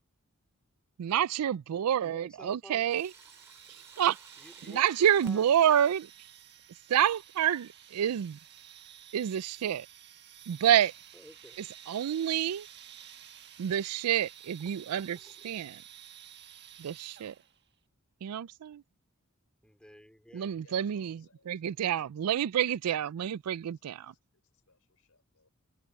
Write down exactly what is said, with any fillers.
Not your board, okay? Not your board. South Park is is the shit, but it's only the shit if you understand the shit. You know what I'm saying? There you go. Let me, let me break it down. Let me break it down. Let me break it down.